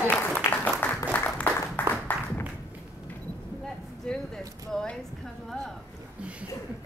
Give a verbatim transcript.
Let's do this, boys. Cuddle up.